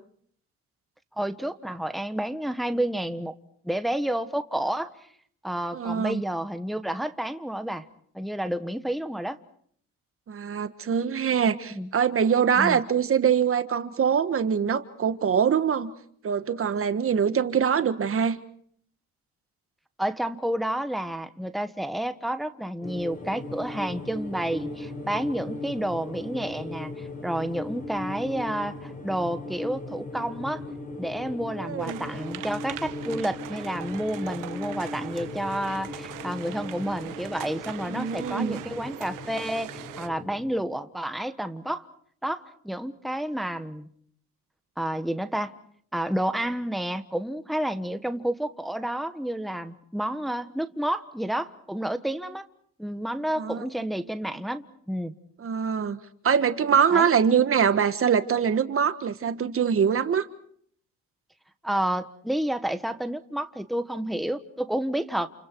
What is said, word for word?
Hồi trước là Hội An bán, ơ, hai mươi ngàn một để vé vô phố cổ á, ờ, còn bây Ờ, giờ hình như là hết bán luôn rồi á bà, hình như là được miễn phí luôn rồi đó. wow, thương ha. Ừm. Ơi mà vô đó là Ừm. tôi sẽ đi qua con phố mà nhìn nó cổ cổ đúng không? Rồi tôi còn làm gì nữa trong cái đó được bà ha? Ở trong khu đó là người ta sẽ có rất là nhiều cái cửa hàng trưng bày bán những cái đồ mỹ nghệ nè, rồi những cái à, đồ kiểu thủ công á để mua làm quà tặng cho các khách du lịch, hay là mua mình mua quà tặng về cho à, người thân của mình kiểu vậy. Xong rồi nó sẽ có những cái quán cà phê hoặc là bán lụa vải tầm vóc đó, những cái mà à, gì nữa ta. À, đồ ăn nè cũng khá là nhiều trong khu phố cổ đó, như là món ờ, nước mót gì đó cũng nổi tiếng lắm á. Ừ, món đó Ờ, cũng trendy trên mạng lắm. Ừ. ờ. Ơi mà cái món đó Đấy. là như thế nào bà? Sao lại tên là nước mót là sao tôi chưa hiểu lắm á. Ờ, lý do tại sao tên nước mót thì tôi không hiểu, tôi cũng không biết thật.